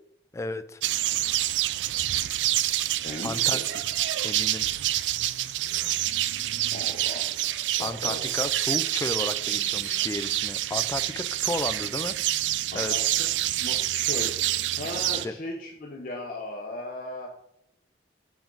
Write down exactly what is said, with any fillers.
Evet. Antarktik eminim. Antarktika soğuk köy olarak da geçiyormuş diğer ismi. Antarktika kıta olandı değil mi? Evet. Nasıl köy? Ha şey çıkmadı ya.